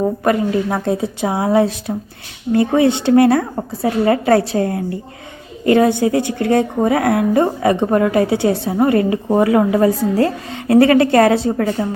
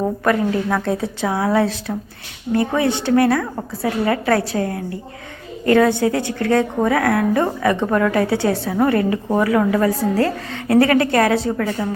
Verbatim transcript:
Super అండి, నాకైతే చాలా ఇష్టం. మీకు ఇష్టమేనా? ఒక్కసారి ఇలా ట్రై చేయండి. ఈరోజు అయితే చిక్కుడుకాయ కూర అండ్ ఎగ్ పరోటా అయితే చేశాను. రెండు కూరలు ఉండవలసిందే, ఎందుకంటే క్యారేజ్కి పెడతాం